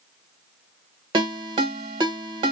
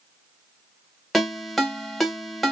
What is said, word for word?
(no speech)